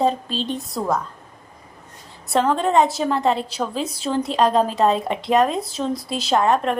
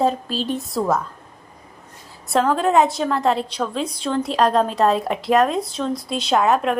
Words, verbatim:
પીડી સુવા. સમગ્ર રાજ્યમાં તારીખ છવ્વીસ જૂનથી આગામી તારીખ અઠ્યાવીસ જૂન સુધી શાળા પ્રવેશ